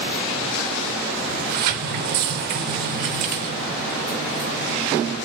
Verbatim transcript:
(no speech)